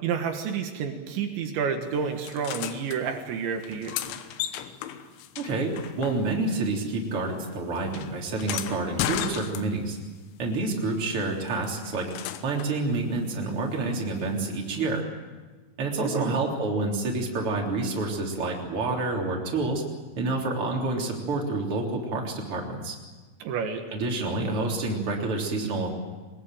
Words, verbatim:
you know, how cities can keep these gardens going strong year after year after year. Okay, well, many cities keep gardens thriving by setting up garden groups or committees. And these groups share tasks like planting, maintenance, and organizing events each year. And it's also helpful when cities provide resources like water or tools and offer ongoing support through local parks departments. Right. Additionally, hosting regular seasonal